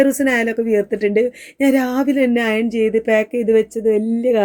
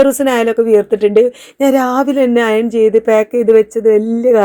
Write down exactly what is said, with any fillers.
റൂസിനായാലൊക്കെ വിയർത്തിട്ടുണ്ട്. ഞാൻ രാവിലെ തന്നെ അയൺ ചെയ്ത് പാക്ക് ചെയ്ത് വെച്ചത് വലിയ